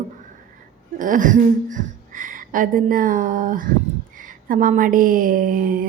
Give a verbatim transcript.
ಅದನ್ನು ಸಮ ಮಾಡಿ